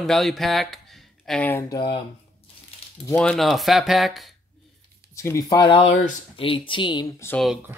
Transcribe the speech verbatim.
value pack and um, one uh, fat pack. It's gonna be five dollars a team. So